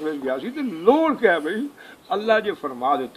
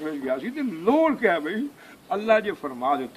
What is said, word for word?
मिल गया सी ते लोन क्या भाई अल्लाह जे फरमा दिता